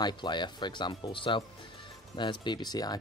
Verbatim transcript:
iPlayer, for example. So there's B B C iPlayer.